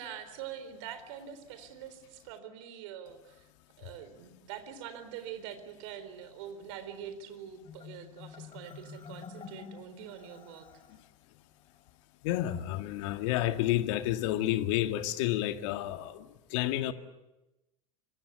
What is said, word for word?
Yeah, so that kind of specialists probably uh, uh, that is one of the way that you can uh, navigate through uh, office politics and concentrate only on your work. Yeah, I mean, uh, yeah, I believe that is the only way, but still, like uh, climbing up